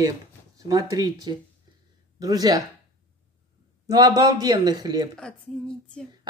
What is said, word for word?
Хлеб. Смотрите. Друзья. Ну, обалденный хлеб. Оцените.